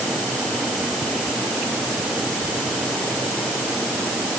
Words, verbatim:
(no speech)